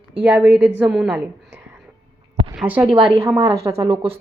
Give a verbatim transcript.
यावेळी ते जमून आले. आषाढी वारी हा महाराष्ट्राचा लोकोत्सव